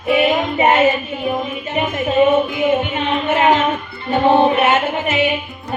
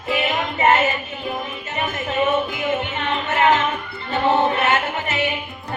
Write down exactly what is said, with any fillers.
एवं जायन्ति यो नित्यं स योगी योगिनां वराः नमो व्रातपते।